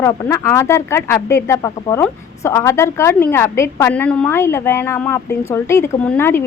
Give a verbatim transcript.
அப்படின்னா Aadhaar card update தான் பார்க்க போகிறோம். ஸோ ஆதார் கார்டு நீங்கள் அப்டேட் பண்ணணுமா இல்லை வேணாமா அப்படின்னு சொல்லிட்டு இதுக்கு முன்னாடி